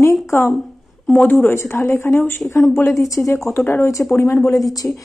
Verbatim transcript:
অনেক মধু রয়েছে। তাহলে এখানেও সেখানে বলে দিচ্ছি যে কতটা রয়েছে, পরিমাণ বলে দিচ্ছি।